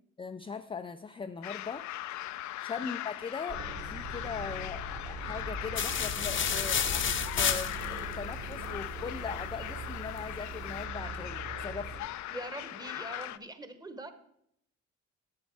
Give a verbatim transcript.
آه، مش عارفة أنا صاحية النهاردة شامة كده في كده حاجة كده داخلة في في في التنفس وفي كل أعضاء جسمي إن أنا عايزة آكل النهاردة عكاوي، اتصرفي. يا ربي يا ربي احنا بنقول دايت